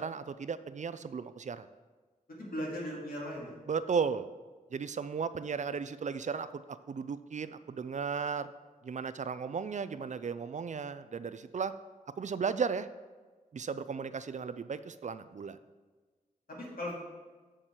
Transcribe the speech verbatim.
atau tidak penyiar sebelum aku siaran. Berarti belajar dari penyiar lain? Betul. Jadi semua penyiar yang ada di situ lagi siaran aku aku dudukin, aku dengar gimana cara ngomongnya, gimana gaya ngomongnya, dan dari situlah aku bisa belajar ya, bisa berkomunikasi dengan lebih baik itu setelah enam bulan. Tapi kalau